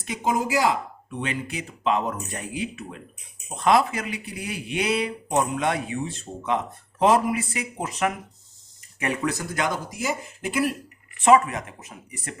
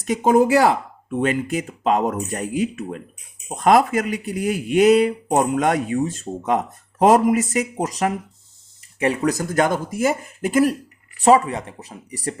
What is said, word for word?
के इक्वल हो गया टू एन के, तो पावर हो जाएगी टू एन। तो हाफ ईयरली के लिए ये फॉर्मूला यूज होगा। फॉर्मूले से क्वेश्चन कैलकुलेशन तो ज़्यादा होती है लेकिन शॉर्ट हो जाता है क्वेश्चन, इससे